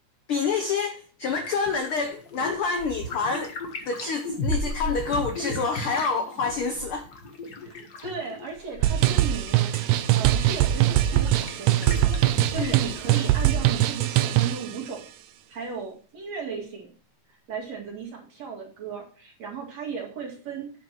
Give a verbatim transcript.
比那些什么专门的男团、女团的制那些他们的歌舞制作还要花心思。对，而且他对你的呃是有那种就是你可以按照你自己喜欢的舞种，还有音乐类型来选择你想跳的歌，然后他也会分